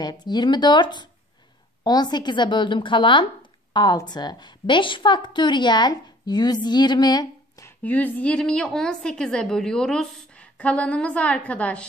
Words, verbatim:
Evet, yirmi dört. on sekize böldüm, kalan altı. beş faktöriyel yüz yirmi. yüz yirmiyi on sekize bölüyoruz. Kalanımız arkadaşlar